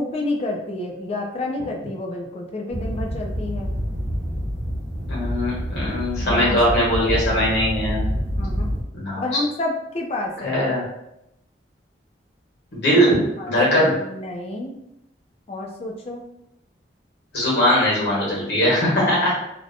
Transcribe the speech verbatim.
भी नहीं करती है, यात्रा नहीं करती वो बिल्कुल, फिर भी दिन भर चलती है। हम्म, हम्म, समय तो आपने बोल दिया, समय नहीं है ना। और हम सबके पास है दिल, धड़कन नहीं, और सोचो। जुबान नहीं, जुबान तो चलती है।